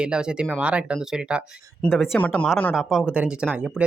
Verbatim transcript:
எல்லா விஷயத்தையுமே மாறா கிட்ட வந்து சொல்லிட்டா. இந்த விஷயம் மட்டும் மாறனோட அப்பாவுக்கு தெரிஞ்சிச்சுன்னா எப்படி